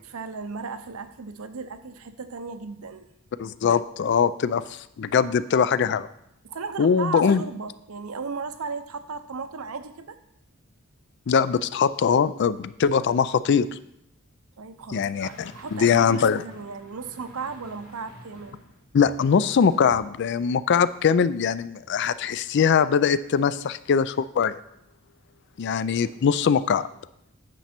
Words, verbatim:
فعلا المرقة في الأكل بتودي الأكل في حتة تانية جدا. بالظبط، اه بتبقى في بجد بتبقى حاجه حلوه. بس أنا جربتها على وبقوم الشوربة، يعني أول مرة أسمع إن هي تتحط على الطماطم عادي كده. لا بتتحط، اه بتبقى طعمها خطير طيب خلاص، يعني. بتحط دي قد إيه عن طيب. طماطم؟ يعني نص مكعب ولا مكعب كامل؟ لا نص مكعب، مكعب كامل يعني هتحسيها بدأت تمسح كده شويه، يعني نص مكعب.